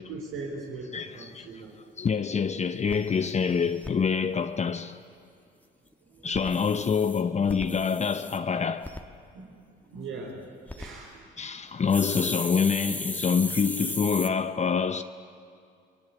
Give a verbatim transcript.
Yes, yes, yes. Even Christian wear, wear kaftans. So and also babban riga, that's abada. Yeah. And also some women in some beautiful wrappers